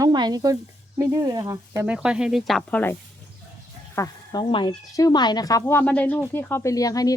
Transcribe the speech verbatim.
น้องใหม่นี่ก็ไม่ดื้อนะคะแต่ไม่ค่อยให้ได้จับเท่าไหร่ค่ะน้องใหม่ชื่อใหม่นะคะเพราะว่ามันได้ลูกที่เขาไปเลี้ยงให้นี่